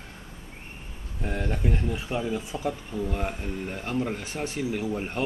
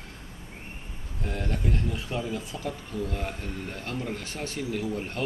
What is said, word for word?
لكن احنا نختار هنا فقط هو الأمر الأساسي اللي هو الهوم